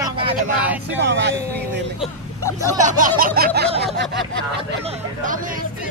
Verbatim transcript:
She gonna ride the street, Lily.